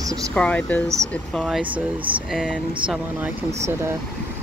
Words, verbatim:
subscribers, advisors, and someone I consider